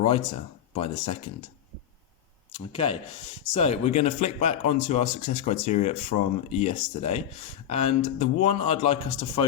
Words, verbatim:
brighter by the second. Okay, so we're going to flick back onto our success criteria from yesterday, and the one I'd like us to focus